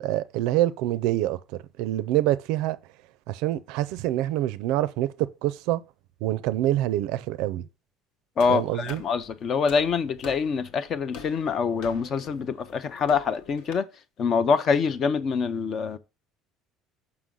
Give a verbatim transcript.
آه، اللي هي الكوميدية اكتر اللي بنبعد فيها، عشان حاسس ان احنا مش بنعرف نكتب قصة ونكملها للاخر قوي. اه، فاهم قصدي؟ فاهم قصدك. اللي هو دايما بتلاقي ان في اخر الفيلم او لو مسلسل بتبقى في اخر حلقة حلقتين كده الموضوع خيش جامد من ال